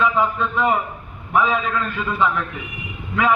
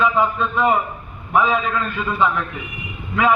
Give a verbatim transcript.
असल्याचं मला या ठिकाणी निषेधून सांगायचे. मी